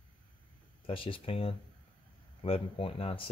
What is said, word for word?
That's just pin eleven point nine six.